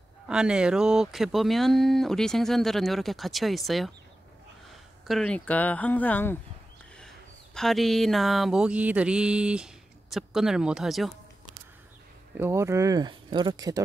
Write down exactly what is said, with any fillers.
안에 이렇게 보면 우리 생선들은 이렇게 갇혀 있어요. 그러니까 항상 파리나 모기들이 접근을 못하죠. 요거를 이렇게